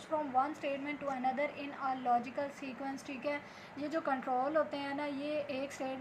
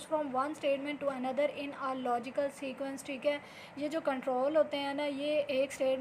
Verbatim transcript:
From one statement to another in a logical sequence. ठीक है, ये जो कंट्रोल होते हैं ना, ये एक स्टेट